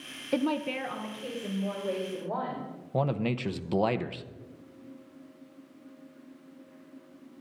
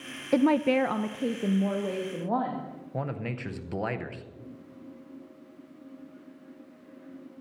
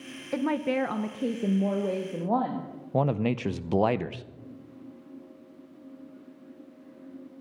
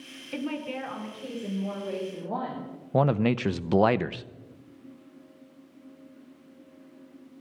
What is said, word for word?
It might bear on the case in more ways than one. One of nature's blighters.